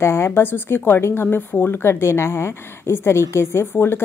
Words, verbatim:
है, बस उसके अकॉर्डिंग हमें फोल्ड कर देना है। इस तरीके से फोल्ड